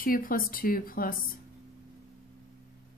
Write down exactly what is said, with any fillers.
two plus two plus